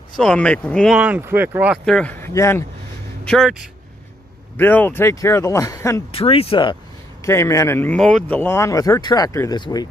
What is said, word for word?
So I'll make one quick walk through again. Church, Bill, take care of the lawn. Teresa came in and mowed the lawn with her tractor this week.